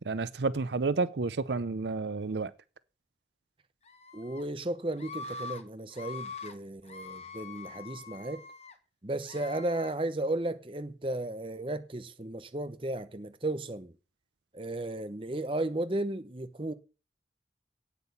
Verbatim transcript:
يعني استفدت من حضرتك، وشكرا آه، لوقتك. وشكرا ليك انت كمان، انا سعيد آه، بالحديث معاك. بس انا عايز اقول لك انت آه، ركز في المشروع بتاعك انك توصل ل إيه آي موديل يكون